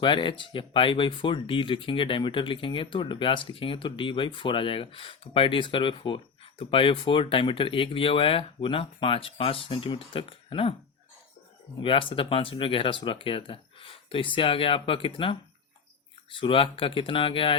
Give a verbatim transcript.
Square H या pi by four, D लिखेंगे, diameter लिखेंगे तो व्यास लिखेंगे तो डी बाई फोर आ जाएगा। तो पाई डी स्क्वायर बाई फोर, तो पाई बाई फोर डायमीटर एक दिया हुआ है गुना पाँच, पाँच सेंटीमीटर तक है ना व्यास तथा पाँच सेंटीमीटर गहरा सुराख किया जाता है। तो इससे आ गया आपका कितना, सुराख का कितना आ गया